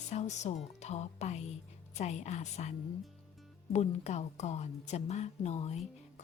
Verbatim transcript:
เศร้าโศกท้อไปใจอาสันบุญเก่าก่อนจะมากน้อย